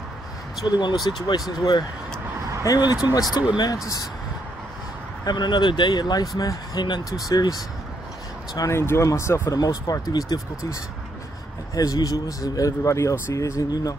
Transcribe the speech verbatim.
It's really one of those situations where ain't really too much to it, man. Just having another day in life, man. Ain't nothing too serious. Trying to enjoy myself for the most part through these difficulties, as usual, as everybody else is, and you know.